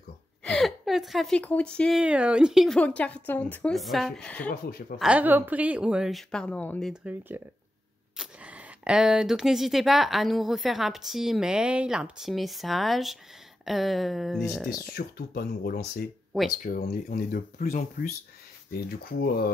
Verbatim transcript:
Le trafic routier euh, au niveau carton, tout ouais, ça ouais, je, je pas faux, je pas faux, a repris. Ouais, je pars dans des trucs. Euh, donc n'hésitez pas à nous refaire un petit mail, un petit message. Euh... N'hésitez surtout pas à nous relancer, oui. Parce qu'on est, on est de plus en plus. Et du coup... Euh...